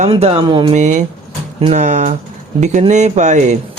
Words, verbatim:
कम दामों में ना बिकने पाए।